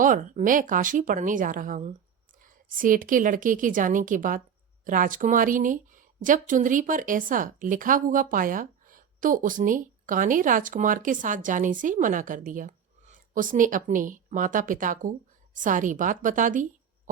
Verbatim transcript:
और मैं काशी पढ़ने जा रहा हूँ। सेठ के लड़के के जाने के बाद राजकुमारी ने जब चुंदरी पर ऐसा लिखा हुआ पाया तो उसने कान्हे राजकुमार के साथ जाने से मना कर दिया। उसने अपने माता पिता को सारी बात बता दी